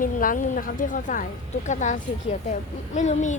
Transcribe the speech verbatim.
มีร้านนึงนะครับที่เขาขายตุ๊กตาสีเขียวแต่ไม่รู้มี